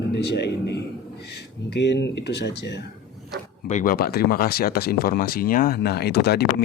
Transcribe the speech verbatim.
Indonesia ini. Mungkin itu saja. Baik Bapak, terima kasih atas informasinya. Nah, itu tadi